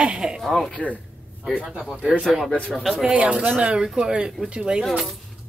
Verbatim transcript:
I don't care. Irritate my best friend. Okay, I'm gonna record with you later. No.